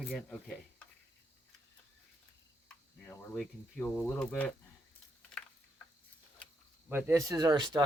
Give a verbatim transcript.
Again, okay. You know, we're leaking fuel a little bit. But this is our stuff.